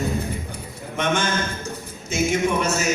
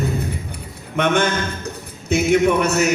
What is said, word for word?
Mama, thank you po kasi